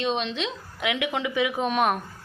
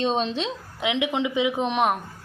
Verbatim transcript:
வந்து ரெண்டு கொண்டு பெருக்குவோமா?